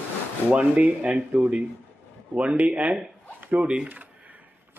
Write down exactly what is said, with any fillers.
one D and two D, one D and two D.